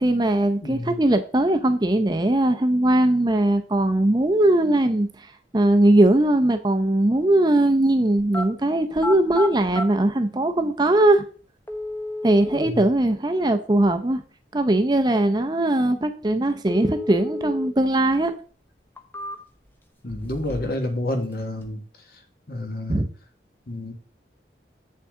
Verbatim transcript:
Khi mà cái khách du lịch tới thì không chỉ để, a, tham quan mà còn muốn, a, làm, ờ, nghỉ dưỡng thôi, mà còn muốn, ơ, nhìn những cái thứ mới lạ mà ở thành phố không có á. Thì thấy ý tưởng này khá là phù hợp á, có vẻ như là nó, ơ, phát triển nó sẽ phát triển trong tương lai á. Ừm, đúng rồi, cái đây là mô hình, ờ, ờ, ừm